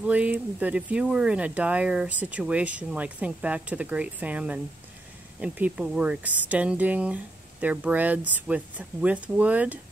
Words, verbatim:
But if you were in a dire situation, like think back to the Great Famine, and people were extending their breads with, with wood,